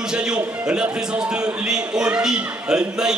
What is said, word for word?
Nous gagnons la présence de Léonie.